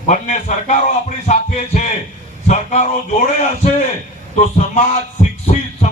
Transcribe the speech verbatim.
બંને સરકારો આપણી સાથે છે. સરકારો જોડે હશે તો સમાજ શિક્ષિત